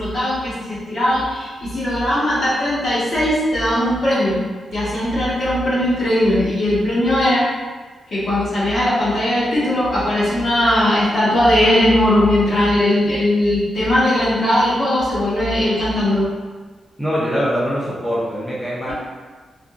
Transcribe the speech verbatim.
Resultados que se tiraban, y si lograbas matar treinta y seis te daban un premio, te hacían creer que era un premio increíble, y el premio era que cuando salías a la pantalla del título aparece una estatua de él en oro, mientras el, el tema de la entrada del juego se vuelve él cantando. No, yo la verdad no lo soporto, él me cae mal.